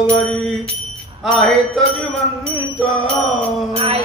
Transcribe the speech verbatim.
आहे तजवंत।